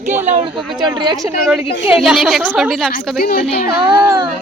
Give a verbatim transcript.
ಕೇಳ ಅವಳು ಪಾಪ ಚೌಲ್ ರಿಯಾಕ್ಷನ್ ನೋಡಿ ಕೇಳ ಹಾಕ್ಸ್ಕೊಂಡಿಲ್ಲ ಹಾಕ್ಸ್ಕೋಬೇಕು ತಾನೆ